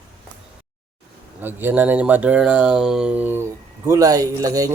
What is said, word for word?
Lagyan na ni mother ng gulay, ilagay niya